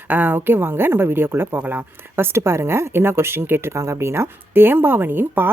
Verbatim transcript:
Okay, வாங்க நம்ம வீடியோக்குள்ளே போகலாம். ஃபஸ்ட்டு பாருங்கள் என்ன கொஸ்டின் கேட்டிருக்காங்க அப்படின்னா, தேம்பாவணியின் பா